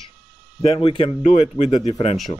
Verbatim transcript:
Then we can do it with the differential.